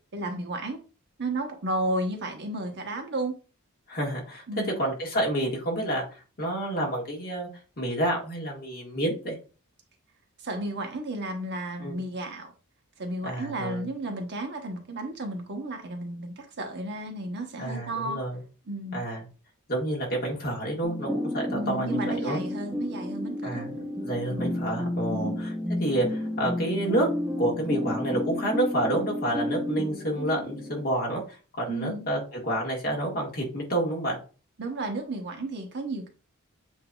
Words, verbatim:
Để làm mì Quảng, nó nấu một nồi như vậy để mời cả đám luôn. Thế thì Ừm. còn cái sợi mì thì không biết là nó làm bằng cái, ơ, mì gạo hay là mì miến vậy? Sợi mì Quảng thì làm là Ừm. mì gạo, sợi mì Quảng À, là rồi. giống như là mình tráng ra thành một cái bánh xong mình cuốn lại rồi mình mình cắt sợi ra thì nó sẽ hơi À, đúng to. rồi. Ừm. À, giống như là cái bánh phở đấy, đúng không? Nó cũng sợi to Ừm, to nhưng như mà nó vậy, đúng dày không? hơn, nó dày hơn bánh phở. À, dày hơn bánh phở. Ồ, thế thì, ờ, cái nước của cái mì Quảng này nó cũng khác nước phở, đúng không? Nước phở là nước ninh xương lợn, xương bò, đúng không? Còn nước, Ừm. ơ, mì Quảng này sẽ nấu bằng thịt với tôm, đúng không bạn? Đúng rồi, nước mì Quảng thì có nhiều